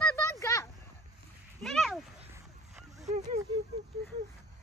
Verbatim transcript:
Pabaga! Nagaw!